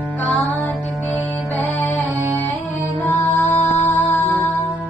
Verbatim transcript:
काट दे